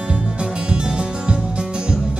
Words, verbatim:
(no speech)